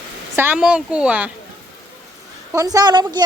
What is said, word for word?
สามโมงกว่าคนเศร้าลงเมื่อกี้